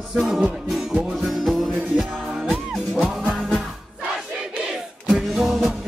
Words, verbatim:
Сьогодні кожен буде п'яний.